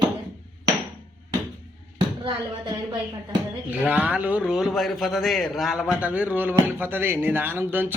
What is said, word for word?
రాళ్ళు రోలు పగిలిపోతుంది రాళ్ళ బత రోలు పగిలిపోతుంది నీ నాన్న దొంచి